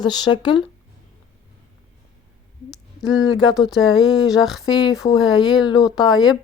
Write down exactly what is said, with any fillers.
هذا الشكل. الكاطو تاعي جا خفيف وهايل وطايب.